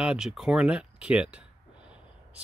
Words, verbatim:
Dodge Coronet kit.